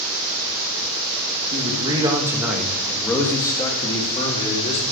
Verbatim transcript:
We've agreed on tonight, Rosie's stuck to be affirmative this